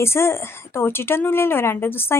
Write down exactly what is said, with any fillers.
case തോറ്റിട്ടൊന്നുമില്ലല്ലോ, രണ്ട് ദിവസം